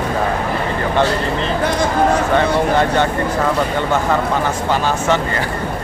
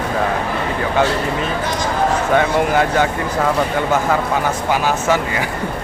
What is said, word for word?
Nah, di video kali ini saya mau ngajakin sahabat El Bahar panas-panasan ya.